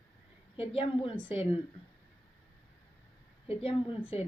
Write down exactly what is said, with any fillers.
เฮ็ดยำวุ้นเส้นเฮ็ดยำวุ้นเส้น